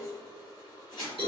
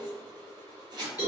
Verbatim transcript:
(no speech)